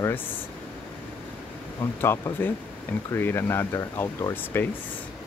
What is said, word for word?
on top of it and create another outdoor space.